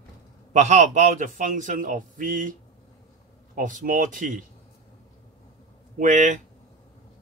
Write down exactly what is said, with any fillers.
But how about the function of v of small t, where